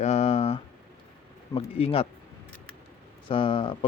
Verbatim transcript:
Kaya mag-ingat sa